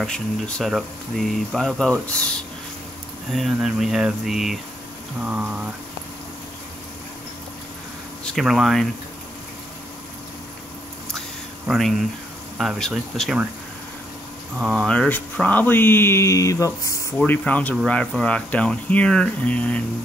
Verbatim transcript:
to set up the bio pellets, and then we have the uh, skimmer line running, obviously, the skimmer. Uh, there's probably about forty pounds of rival rock down here, and